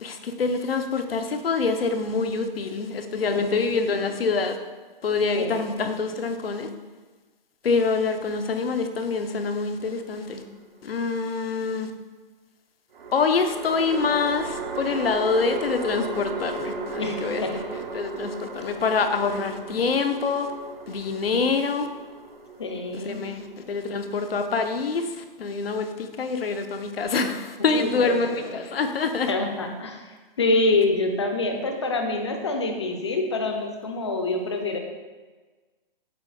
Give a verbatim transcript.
Es que teletransportarse podría ser muy útil, especialmente viviendo en la ciudad. Podría evitar tantos trancones. Pero hablar con los animales también suena muy interesante. Mm, hoy estoy más por el lado de teletransportarme. Así que voy a teletransportarme para ahorrar tiempo, dinero. Sí. Se me, me teletransporto a París, me doy una vueltica y regreso a mi casa. Y duermo en mi casa. Sí, yo también. Pues para mí no es tan difícil. Para mí es como obvio, prefiero